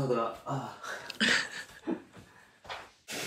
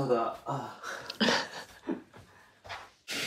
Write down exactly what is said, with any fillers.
そうだ。あ